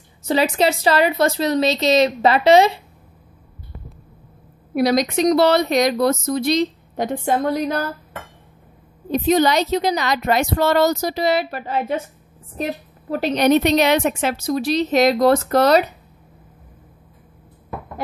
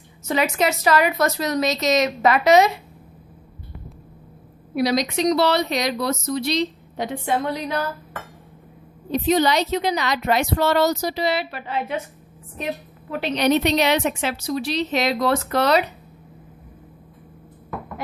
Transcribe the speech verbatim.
So let's get started. First we'll make a batter. In a mixing bowl, here goes suji, that is semolina. If you like, you can add rice flour also to it, but I just skip putting anything else except suji. Here goes curd.